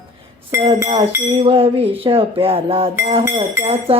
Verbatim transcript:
सदाशिव विष प्याला दाह त्याचा